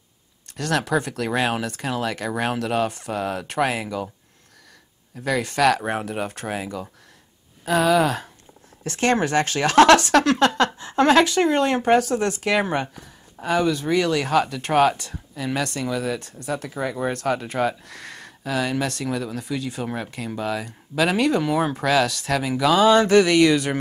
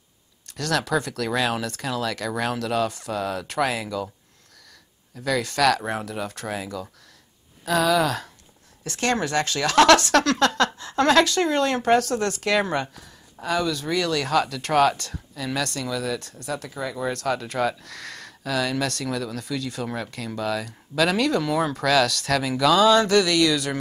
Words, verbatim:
It's not perfectly round. It's kind of like a rounded off uh, triangle. A very fat rounded off triangle. Uh, this camera is actually awesome. I'm actually really impressed with this camera. I was really hot to trot and messing with it. Is that the correct word? It's hot to trot. Uh, and messing with it when the Fujifilm rep came by. But I'm even more impressed, having gone through the user